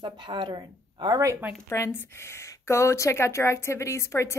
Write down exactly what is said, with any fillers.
the pattern. All right, my friends, go check out your activities for today.